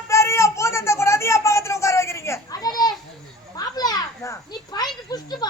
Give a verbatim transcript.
பெரிய பூதத்தை கூட அதிக பக்கத்துல உட்கார வைக்கிறீங்க. நீ பாயிண்ட் புஷ்டு